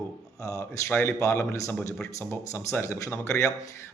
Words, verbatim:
Israeli പാർലമെൻറ്റിൽ സംഭവിച്ചു സംഭവം സംസാരിച്ചത്. പക്ഷെ നമുക്കറിയാം